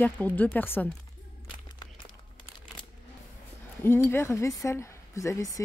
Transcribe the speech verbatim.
Pour deux personnes. Univers vaisselle, vous avez ces